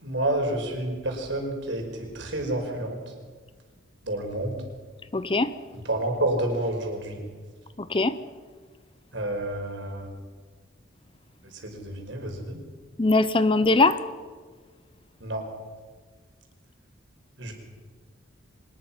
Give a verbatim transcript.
Moi, je suis une personne qui a été très influente dans le monde. Ok, On parle encore de moi aujourd'hui. ok. Euh... Essaye de deviner, vas-y. Nelson Mandela? Non. Je-